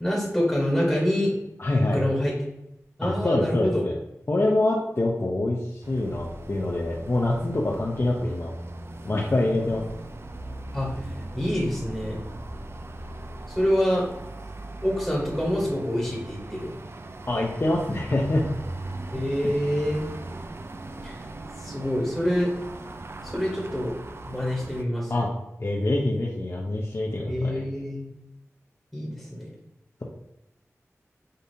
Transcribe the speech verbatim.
ナスとかの中にはいはい。マグロも入ってる。あ、ああ、そうです、なるそうです。ほど。それもあってやっぱ美味しいなっていうので、もう夏とか関係なく今、毎回入れてます。あ、いいですね。それは、奥さんとかもすごく美味しいって言ってる。あ、言ってますね。ええ、すごい。それ、それちょっと真似してみます。あ、えーぜひぜひ味見してみてください。ええ、いいですね。